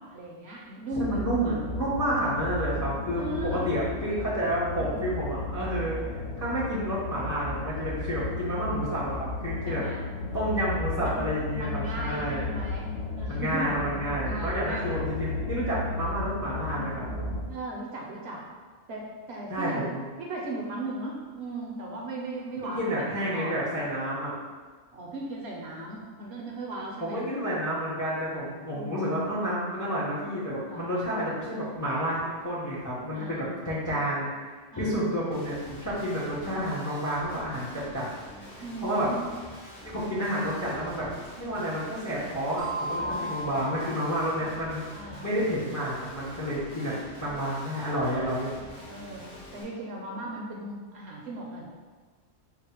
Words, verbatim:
อะไรอย่างเงี้ยนุ่มใช่มันนุ่มนุ่มมากขนาดนั้นเลยครับคือปกติพี่เข้าใจว่าผมพี่ผมอ่ะก็คือถ้าไม่กินรสหม่าล่ามันจะเป็นเชียวกินมาม่าหมูสับครับคือเกี่ยวต้มยำหมูสับอะไรอย่างเงี้ยครับใช่มันง่ายมันง่ายเพราะอย่างนั้นคือจริงๆที่รู้จักมาม่ารสหม่าล่าไหมครับเออรู้จักรู้จักแต่แต่พี่เคยชิมอยู่ครั้งหนึ่งมั้งอืมแต่ว่าไม่ไม่ไม่หวานกินแบบแห้งเลยแบบใส่น้ำอ่ะอ๋อพี่กินใส่น้ำมันก็ไม่ค่อยหวานผมไม่กินใส่น้ำเหมือนกันแต่ผมผมรู้สึกว่าน้ำมันอร่อยนะพี่แต่มันรสชาติมันไม่ใช่แบบหม่าล่าข้นนี่ครับมันจะเป็นแบบจางๆที่สุดตัวผมเนี่ยผมชอบกินแบบรสชาติอาหารบางๆมากกว่าอาหารจัดๆเพราะว่าแบบที่ผมกินอาหารรสจัดแล้วมันแบบที่ว่าอะไรมันก็แสบคอผมก็เลยชอบกินบางๆไม่กินมาม่ารสเนี่ยมันไม่ได้เผ็ดมากมันก็เลยกินแบบบางๆอร่อยอร่อยแต่จริงๆมาม่ามันเป็นอาหารที่เหมาะกับ